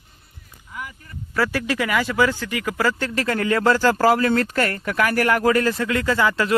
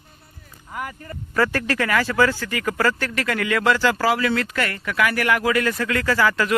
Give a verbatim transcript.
प्रत्येक ठिकाणी अशी परिस्थिती प्रत्येक ठिकाणी लेबरचा प्रॉब्लेम इतका आहे का कांदे लागवडीला सगळीकच आता जो